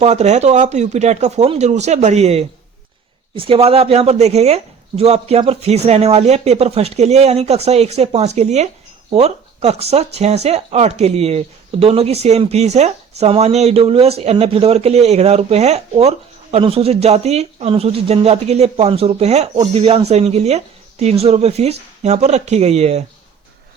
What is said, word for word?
पात्र है तो आप यूपी टेट का फॉर्म जरूर से भरिए। इसके बाद आप यहाँ पर देखेंगे जो आपके यहाँ पर फीस रहने वाली है पेपर फर्स्ट के लिए यानी कक्षा एक से पाँच के लिए और कक्षा छः से आठ के लिए, तो दोनों की सेम फीस है। सामान्य ईडब्ल्यू एस एन एफ वर्ग के लिए एक हजार रुपये है और अनुसूचित जाति अनुसूचित जनजाति के लिए पाँच सौ रुपये है और दिव्यांग श्रेणी के लिए तीन सौ रुपये फीस यहाँ पर रखी गई है।